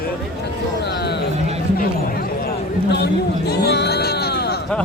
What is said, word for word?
Nói